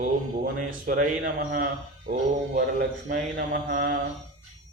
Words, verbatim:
ओम भुवनेश्वराय नमः। ओम वरलक्ष्म्यै नमः।